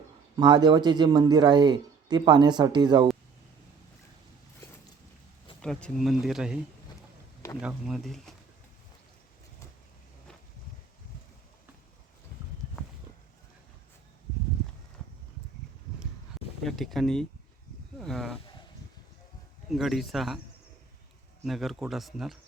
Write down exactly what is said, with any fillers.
महादेवाचे जे मंदिर आहे ते पाहण्यासाठी जाऊ. प्राचीन मंदिर आहे गावामधील. या ठिकाणी गडीचा नगरकोट असणार.